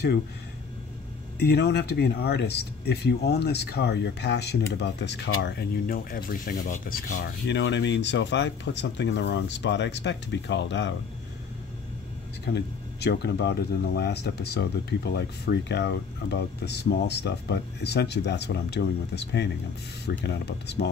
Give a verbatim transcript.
Two, you don't have to be an artist. If you own this car, you're passionate about this car, and you know everything about this car. You know what I mean? So if I put something in the wrong spot, I expect to be called out. I was kind of joking about it in the last episode that people like freak out about the small stuff, but essentially that's what I'm doing with this painting. I'm freaking out about the small